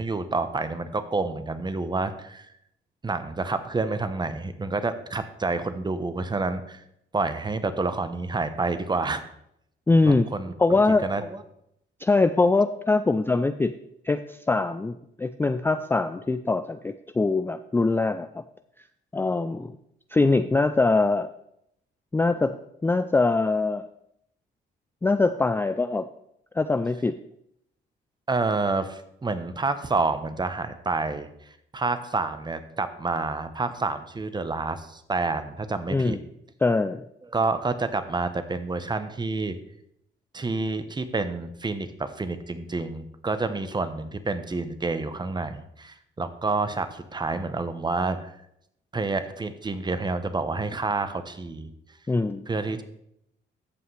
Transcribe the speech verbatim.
อยู่ต่อไปเนี่ยมันก็โกงเหมือนกันไม่รู้ว่าหนังจะขับเคลื่อนไปทางไหนมันก็จะขัดใจคนดูเพราะฉะนั้นปล่อยให้แบบตัวละครนี้หายไปดีกว่าอืมคนเพราะคนว่าคิดกันนะใช่เพราะว่าถ้าผมจำไม่ผิด X สาม X-Men ภาคสามที่ต่อจาก X สองแบบรุ่นแรกอะครับเอ่อฟีนิกซ์น่าจะน่าจะน่าจะน่าจะตายป่ะครับ ถ้าจำไม่ผิด เอ่อเหมือนภาคสองมันจะหายไป ภาคสามเนี่ยกลับมาภาคสามชื่อ The Last Stand ถ้าจำไม่อืมผิด ใช่ ก็ก็จะกลับมาแต่เป็นเวอร์ชั่นที่ที่ที่เป็นฟีนิกซ์แบบฟีนิกซ์จริง ๆ ก็จะมีส่วนหนึ่งที่เป็นจีนเกย์อยู่ข้างใน แล้วก็ฉากสุดท้ายเหมือนอารมณ์ว่าพยายามจีนเกย์พยายามจะบอกว่าให้ฆ่าเขาที อืม เพื่อที่